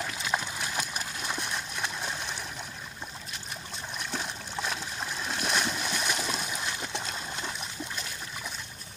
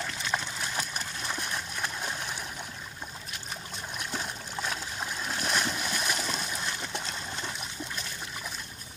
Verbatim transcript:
(no speech)